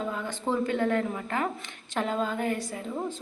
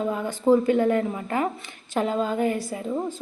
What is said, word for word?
బాగా స్కూల్ పిల్లలే అనమాట, చాలా బాగా వేశారు.